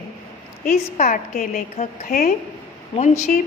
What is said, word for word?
इस पाठ के लेखक हैं मुंशी